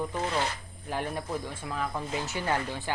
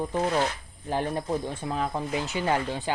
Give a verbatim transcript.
tuturo, lalo na po doon sa mga conventional, doon sa